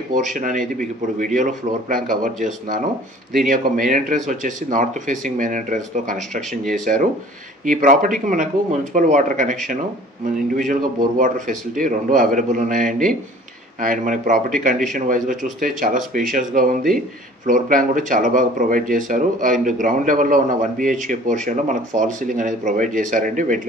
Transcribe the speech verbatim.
Portion అనేది మీకు ఇప్పుడు వీడియోలో ఫ్లోర్ ప్లాన్ కవర్ చేస్తున్నాను. దీని యొక్క మెయిన్ ఎంట్రన్స్ వచ్చేసి నార్త్ ఫేసింగ్ మెయిన్ ఎంట్రన్స్తో కన్స్ట్రక్షన్ చేశారు. ఈ ప్రాపర్టీకి మనకు మున్సిపల్ వాటర్ కనెక్షను, ఇండివిజువల్గా బోర్ వాటర్ ఫెసిలిటీ రెండు అవైలబుల్ ఉన్నాయండి. అండ్ మనకి ప్రాపర్టీ కండిషన్ వైజ్గా చూస్తే చాలా స్పేషియస్గా ఉంది. ఫ్లోర్ ప్లాన్ కూడా చాలా బాగా ప్రొవైడ్ చేశారు. అండ్ గ్రౌండ్ లెవెల్లో ఉన్న వన్ బిహెచ్కే పోర్షన్లో మనకు ఫాల్ సీలింగ్ అనేది ప్రొవైడ్ చేశారండి.